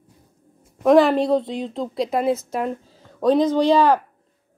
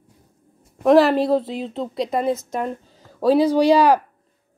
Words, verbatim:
Hola amigos de YouTube, ¿qué tal están? Hoy les voy a